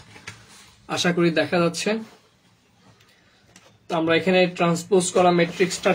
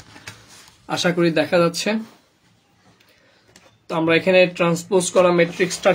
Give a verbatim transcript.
আশা করি দেখা যাচ্ছে। তো আমরা এখানে ট্রান্সপোজ করা ম্যাট্রিক্সটা